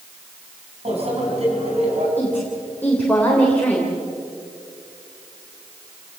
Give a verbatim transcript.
Eat. Eat while I make drink.